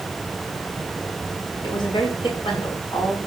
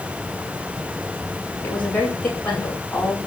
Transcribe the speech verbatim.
It was a very thick bundle, all